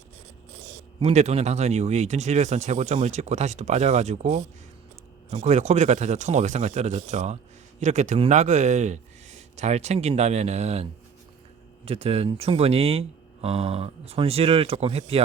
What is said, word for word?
문 대통령 당선 이후에 이천칠백 선 최고점을 찍고 다시 또 빠져가지고 거기다 코비드가 터져 천오백 선까지 떨어졌죠. 이렇게 등락을 잘 챙긴다면은 어쨌든 충분히 어, 손실을 조금 회피하고